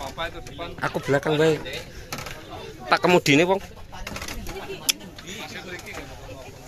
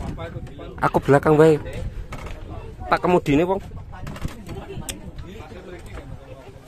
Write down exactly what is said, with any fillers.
Aku belakang bae. Tak kemudine, Wong.